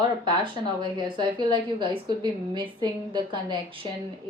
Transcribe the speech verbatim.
or a passion over here. So I feel like you guys could be missing the connection